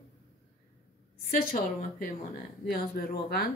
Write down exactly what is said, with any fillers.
سه چهارم پیمانه نیاز به روغن